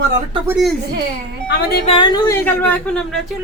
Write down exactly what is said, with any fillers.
আরেকটা পরিয়েছি আমাদের বেড়ানো হয়ে গেল এখন আমরা চলে